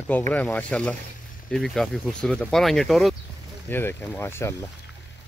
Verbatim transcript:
Cobra है माशाल्लाह, ये भी काफ़ी खूबसूरत है। पर ये टोरो ये देखें माशाल्लाह,